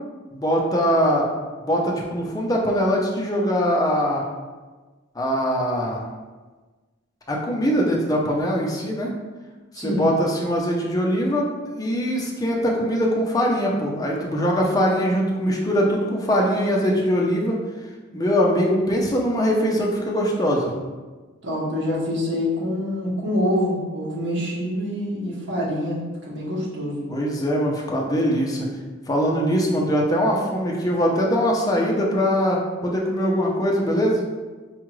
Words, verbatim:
bota, bota tipo no fundo da panela antes de jogar a, a comida dentro da panela em si, né? Você Sim. bota assim um azeite de oliva e esquenta a comida com farinha, pô. Aí tu joga a farinha junto, mistura tudo com farinha e azeite de oliva. Meu amigo, pensa numa refeição que fica gostosa. Top, eu já fiz isso aí com, com ovo, ovo mexido e, e farinha, fica bem gostoso. Pois é, mano, fica uma delícia. Falando nisso, mano, deu até uma fome aqui, eu vou até dar uma saída pra poder comer alguma coisa, beleza?